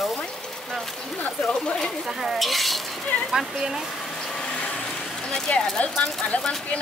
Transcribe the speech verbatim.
Rổ mấy? Đâu, mà rổ mấy? Là hai. Ban pia này. Nó chơi ở lớp ban, ở lớp ban pia.